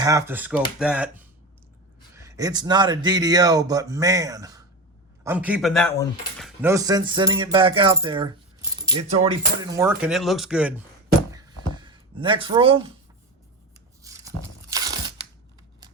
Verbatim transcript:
have to scope that. It's not a D D O, but man, I'm keeping that one. No sense sending it back out there. It's already put in work and it looks good. Next roll.